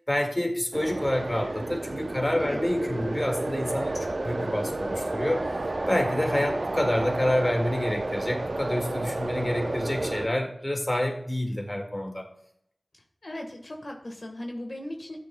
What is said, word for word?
Belki psikolojik olarak rahatlatır çünkü karar verme yükümlülüğü aslında insanda çok büyük bir baskı oluşturuyor. Belki de hayat bu kadar da karar vermeni gerektirecek, bu kadar üstüne düşünmeni gerektirecek şeylere sahip değildir her konuda. Evet, çok haklısın. Hani, bu benim için